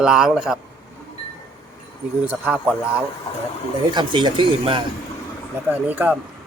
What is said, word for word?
ล้างนะครับนี่คือสภาพก่อนล้างนะครับเดี๋ยวนี้ทำสีจากที่อื่นมาแล้วก็อันนี้ก็